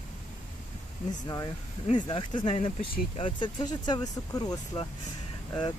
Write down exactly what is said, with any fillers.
Не знаю, не знаю, хто знає, напишіть. А це, це ж ця високоросла